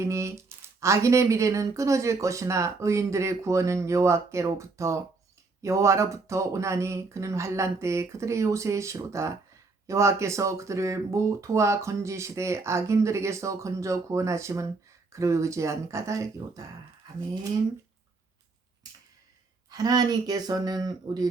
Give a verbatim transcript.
악인의 미래는 끊어질 것이나 의인들의 구원은 여호와께로부터 여호와로부터 오나니 그는 환난 때에 그들의 요새시로다. 여호와께서 그들을 도와 건지시되 악인들에게서 건져 구원하심은 그를 의지한 까닭이로다. 아멘. 하나님께서는 우리